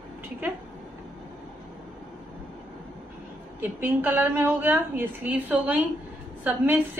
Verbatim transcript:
ठीक है, ये पिंक कलर में हो गया, ये स्लीव्स हो गई, सब में